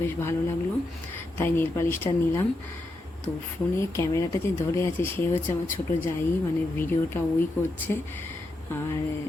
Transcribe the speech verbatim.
বেশ ভালো লাগলো, তাই নেল পালিশটা নিলাম। তো ফোনের ক্যামেরাটা যে ধরে আছে সে হচ্ছে আমার ছোটো জাই, মানে ভিডিওটা ওই করছে। আর